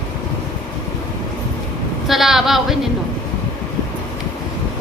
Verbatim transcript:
चला भाऊ बहिणींनो